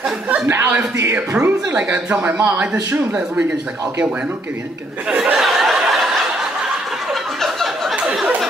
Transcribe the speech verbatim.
Now F D A approves it. Like I tell my mom, I did shrooms last week, and she's like, "Oh, qué bueno, qué bien." Qué bien.